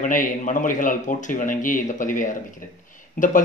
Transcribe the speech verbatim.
என் மனமொழிகளால் போற்றி வணங்கி இந்த பதிவை ஆரம்பிக்கிறேன். இந்த